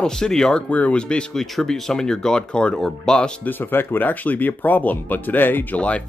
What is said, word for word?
City arc, where it was basically tribute summon your god card or bust, this effect would actually be a problem, but today, July